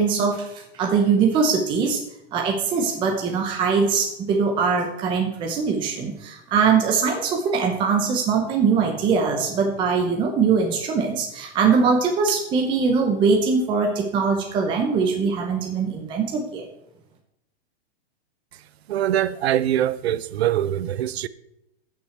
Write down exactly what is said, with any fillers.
of other universities uh, exists, but you know hides below our current resolution. And uh, science often advances not by new ideas but by you know new instruments. And the multiverse may be you know waiting for a technological language we haven't even invented yet. Uh, that idea fits well with the history